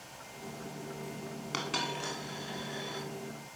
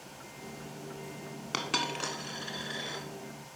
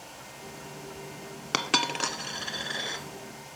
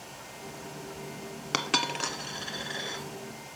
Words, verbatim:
(no speech)